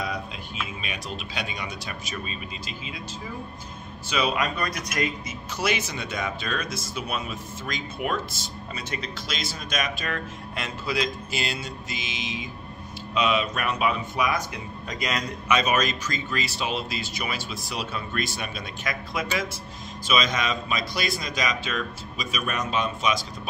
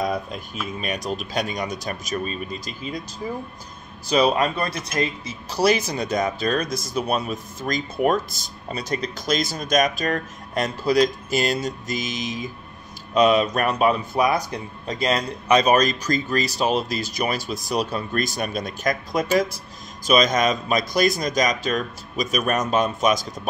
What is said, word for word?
have a heating mantle depending on the temperature we would need to heat it to. So I'm going to take the Claisen adapter. This is the one with three ports. I'm going to take the Claisen adapter and put it in the uh, round bottom flask. And again, I've already pre-greased all of these joints with silicone grease, and I'm going to Keck clip it. So I have my Claisen adapter with the round bottom flask at the bottom.